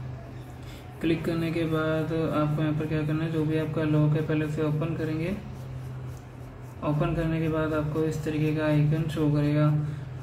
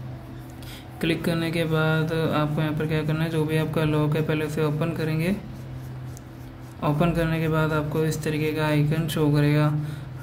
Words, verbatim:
Click करने के बाद आपको यहाँ पर क्या करना है, जो भी आपका लॉक है पहले उसे ओपन करेंगे। ओपन करने के बाद आपको इस तरीके का आइकन शो करेगा।